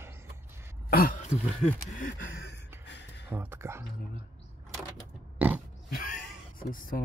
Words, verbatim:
Ah, dobre. Hladká.